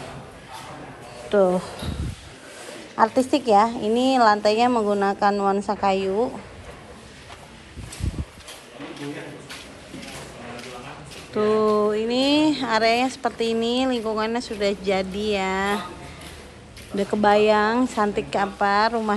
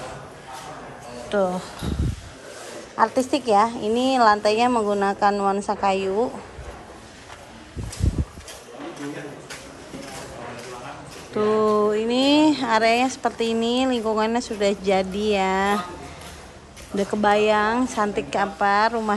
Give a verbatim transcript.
Tuh, artistik ya. Ini lantainya menggunakan nuansa kayu. Tuh, ini areanya seperti ini, lingkungannya sudah jadi ya. Udah kebayang cantik apa rumah